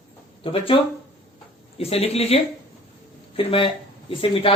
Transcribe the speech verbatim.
तो बच्चों इसे लिख लीजिए, फिर मैं इसे मिटा